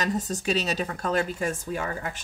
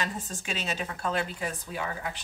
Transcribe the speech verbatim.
And this is getting a different color because we are actually